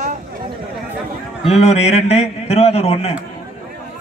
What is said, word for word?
திருவள்ளூர் இரண்டு, திருவாரூர் ஒன்று.